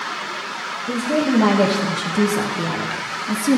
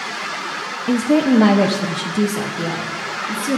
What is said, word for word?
It was greatly my wish that he should do so, he added, as soon